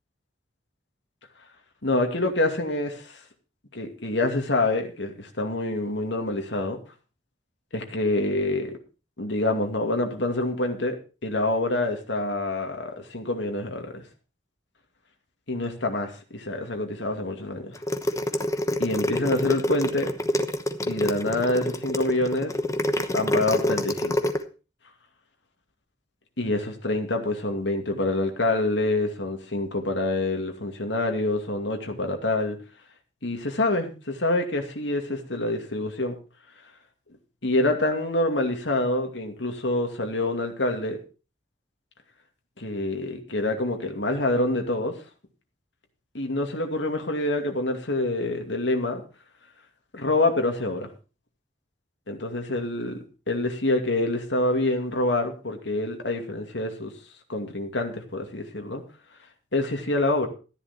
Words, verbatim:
No, aquí lo que hacen es que, que ya se sabe, que está muy, muy normalizado, es que, digamos, ¿no? Van a, van a hacer un puente y la obra está cinco millones de dólares. Y no está más, y se, ha se ha cotizado hace muchos años. Y empiezan a hacer el puente y de la nada de esos cinco millones han pagado treinta y cinco. Y esos treinta pues son veinte para el alcalde, son cinco para el funcionario, son ocho para tal. Y se sabe, se sabe que así es este, la distribución. Y era tan normalizado que incluso salió un alcalde que, que era como que el más ladrón de todos. Y no se le ocurrió mejor idea que ponerse de, de lema, roba pero hace obra. Entonces él, él decía que él estaba bien robar porque él, a diferencia de sus contrincantes, por así decirlo, él se hacía la obra.